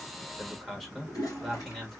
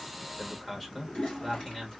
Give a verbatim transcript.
sa dukha ashka laughing at